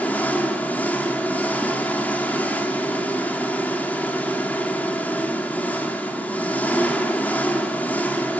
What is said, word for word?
(no speech)